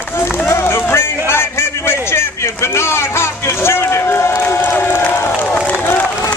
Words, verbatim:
The ring light heavyweight champion, Bernard Hopkins Junior